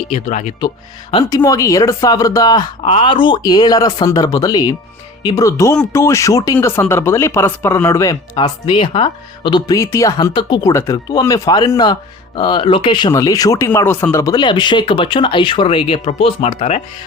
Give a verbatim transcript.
ಎದುರಾಗಿತ್ತು. ಅಂತಿಮವಾಗಿ ಎರಡು ಸಾವಿರದ ಆರು ಏಳರ ಸಂದರ್ಭದಲ್ಲಿ ಇಬ್ಬರು ಧೂಮ್ ಟು ಶೂಟಿಂಗ್ ಸಂದರ್ಭದಲ್ಲಿ ಪರಸ್ಪರ ನಡುವೆ ಆ ಸ್ನೇಹ ಅದು ಪ್ರೀತಿಯ ಹಂತಕ್ಕೂ ಕೂಡ ತಿರುಗಿತು. ಒಮ್ಮೆ ಫಾರಿನ್ ಲೊಕೇಶನಲ್ಲಿ ಶೂಟಿಂಗ್ ಮಾಡುವ ಸಂದರ್ಭದಲ್ಲಿ ಅಭಿಷೇಕ್ ಬಚ್ಚನ್ ಐಶ್ವರ್ಯ ರೈಗೆ ಪ್ರಪೋಸ್ ಮಾಡ್ತಾರೆ.